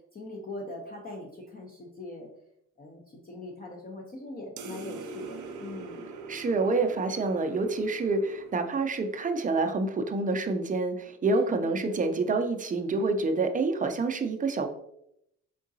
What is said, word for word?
经历过的，他带你去看世界，嗯，去经历他的生活，其实也蛮有趣的。嗯。是，我也发现了，尤其是哪怕是看起来很普通的瞬间，也有可能是剪辑到一起，你就会觉得，哎，好像是一个小